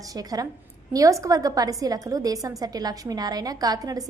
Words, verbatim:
శేఖరం, నియోజకవర్గ పరిశీలకులు దేశంశెట్టి లక్ష్మీనారాయణ, కాకినాడ